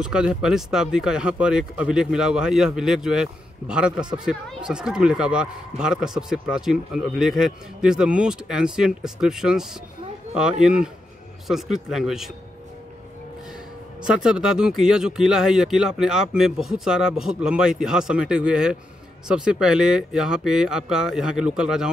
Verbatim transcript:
उसका जो है पहली शताब्दी का यहाँ पर एक अभिलेख मिला हुआ है। यह अभिलेख जो है भारत का सबसे संस्कृत में लिखा हुआ भारत का सबसे प्राचीन अभिलेख है। This is the most ancient inscriptions in Sanskrit language. साथ साथ बता दूं कि यह जो किला है, यह किला अपने आप में बहुत सारा बहुत लंबा इतिहास समेटे हुए है। सबसे पहले यहाँ पे आपका यहाँ के लोकल राजाओं